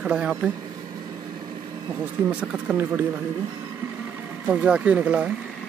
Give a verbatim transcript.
खड़ा यहाँ पे, बहुत ही मशक्क़त करनी पड़ी है भाई को, तब जाके निकला है।